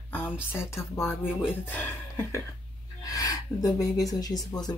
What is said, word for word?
um, set of Barbie with the babies, which is supposed to